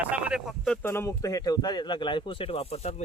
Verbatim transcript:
मध्ये फक्त तणमुक्त हे ठेवतात, याला ग्लायफोसेट वापरतात.